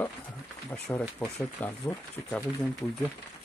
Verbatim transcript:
Basiorek poszedł na dwór. Ciekawy, gdzie on pójdzie.